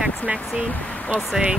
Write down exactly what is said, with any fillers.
Tex Mexy. We'll see.